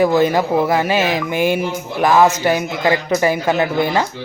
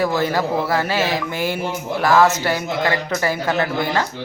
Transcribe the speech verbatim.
పోయినా పోగానే main last టైంకి కరెక్ట్ టైంకి అన్నట్టు పోయినా